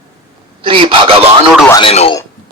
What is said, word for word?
శ్రీ భగవానుడు అనెను,